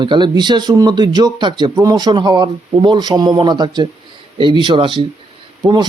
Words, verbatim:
কালে বিশেষ উন্নতির যোগ থাকছে, প্রমোশন হওয়ার প্রবল সম্ভাবনা থাকছে এই বৃষ রাশির। প্রমোশন